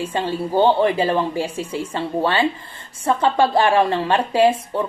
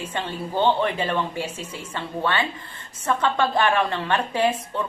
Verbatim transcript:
isang linggo o dalawang beses sa isang buwan sa kapag araw ng Martes or